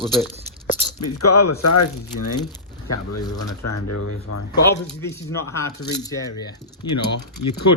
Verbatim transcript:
with it. But it's got all the sizes you need. I can't believe we're going to try and do this one. But obviously this is not hard to reach area. You know, you could